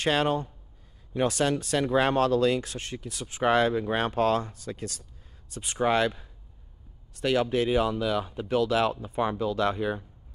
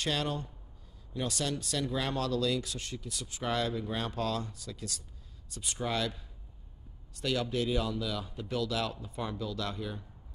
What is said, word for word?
channel. You know, send send grandma the link so she can subscribe, and grandpa so they can subscribe. Stay updated on the the build out and the farm build out here.